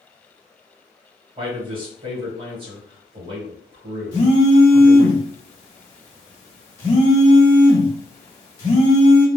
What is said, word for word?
Bite of this favored lancer, the late Peru. Underway.